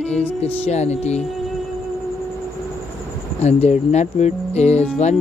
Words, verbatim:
is Christianity, and their net worth is one